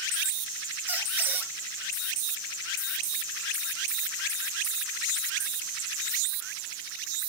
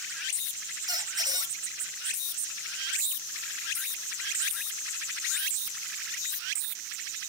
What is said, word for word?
(no speech)